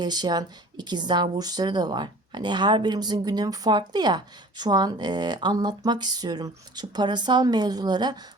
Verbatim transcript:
yaşayan ikizler burçları da var. Hani her birimizin gündemi farklı ya. Şu an e, anlatmak istiyorum. Şu parasal mevzulara